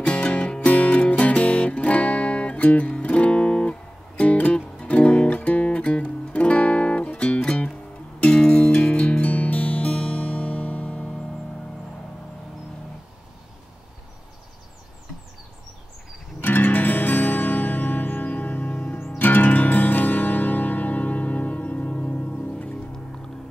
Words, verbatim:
(no speech)